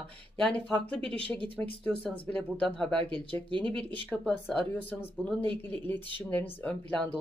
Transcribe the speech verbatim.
Yani farklı bir işe gitmek istiyorsanız bile buradan haber gelecek. Yeni bir iş kapısı arıyorsanız bununla ilgili iletişimleriniz ön planda